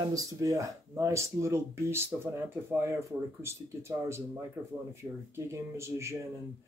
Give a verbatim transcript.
And this to be a nice little beast of an amplifier for acoustic guitars and microphone if you're a gigging musician and